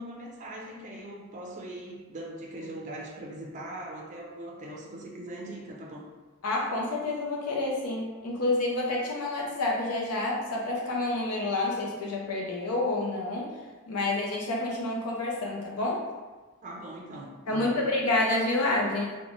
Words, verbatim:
uma mensagem, que aí eu posso ir dando dicas de lugares para visitar, ou até algum hotel, se você quiser dica, tá bom? Ah, com certeza eu vou querer, sim. Inclusive, vou até te chamar no WhatsApp já já, só pra ficar meu número lá, não sei se tu já perdeu ou não, mas a gente vai continuando conversando, tá bom? Tá bom, então. Então, muito obrigada, viu, Adri?